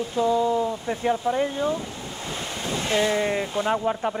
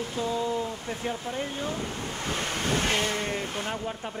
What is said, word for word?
Producto especial para ello, eh, con agua harta presión.